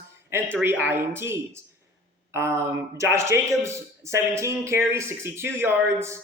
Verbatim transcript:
and three I N Ts. Um, Josh Jacobs, seventeen carries, sixty-two yards.